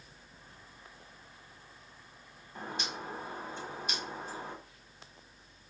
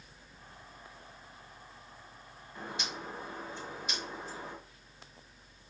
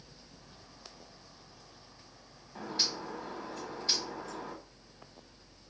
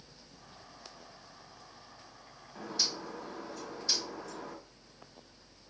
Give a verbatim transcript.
(no speech)